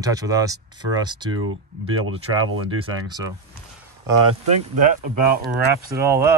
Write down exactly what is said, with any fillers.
touch with us for us to be able to travel and do things. So uh, I think that about wraps it all up.